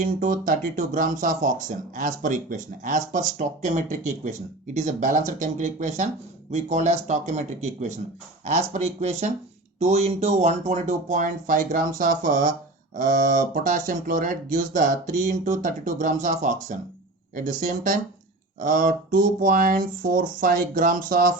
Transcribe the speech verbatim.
into thirty-two grams of oxygen as per equation, as per stoichiometric equation. It is a balanced chemical equation we call as stoichiometric equation. As per equation, two into one hundred twenty-two point five grams of uh, uh, potassium chloride gives the three into thirty-two grams of oxygen. At the same time, uh, two point four five grams of